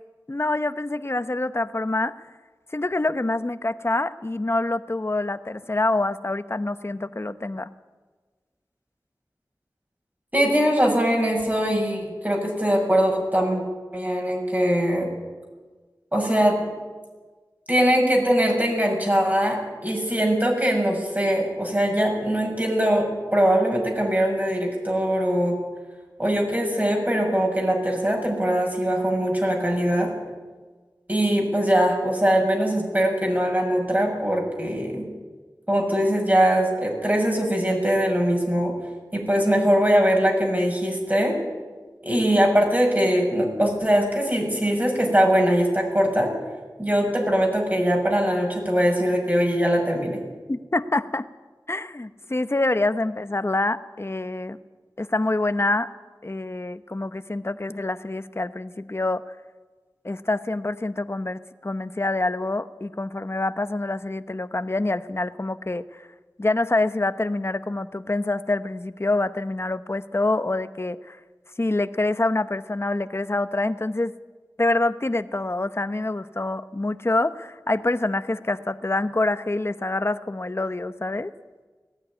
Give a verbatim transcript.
No, yo pensé que iba a ser de otra forma. Siento que es lo que más me cacha y no lo tuvo la tercera o hasta ahorita no siento que lo tenga. Sí, tienes razón en eso y creo que estoy de acuerdo también en que, o sea, tienen que tenerte enganchada y siento que no sé, o sea, ya no entiendo, probablemente cambiaron de director o, o yo qué sé, pero como que la tercera temporada sí bajó mucho la calidad y pues ya, o sea, al menos espero que no hagan otra porque, como tú dices, ya eh, tres es suficiente de lo mismo y pues mejor voy a ver la que me dijiste y aparte de que, no, o sea, es que si, si dices que está buena y está corta, yo te prometo que ya para la noche te voy a decir de que, oye, ya la terminé. Sí, sí deberías de empezarla. Eh, está muy buena. Eh, como que siento que es de las series que al principio estás cien por ciento conver- convencida de algo y conforme va pasando la serie te lo cambian y al final como que ya no sabes si va a terminar como tú pensaste al principio o va a terminar opuesto o de que si le crees a una persona o le crees a otra. Entonces, de verdad tiene todo. O sea, a mí me gustó mucho. Hay personajes que hasta te dan coraje y les agarras como el odio, ¿sabes?